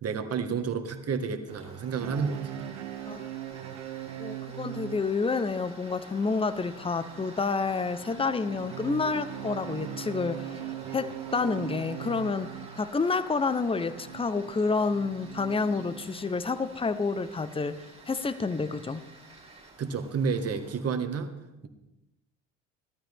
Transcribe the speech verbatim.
내가 빨리 유동적으로 바뀌어야 되겠구나라고 생각을 하는 것 같아요. 어, 그건 되게 의외네요. 뭔가 전문가들이 다 두 달, 세 달이면 끝날 거라고 예측을 했다는 게, 그러면 다 끝날 거라는 걸 예측하고 그런 방향으로 주식을 사고 팔고를 다들 했을 텐데, 그죠? 그쵸. 근데 이제 기관이나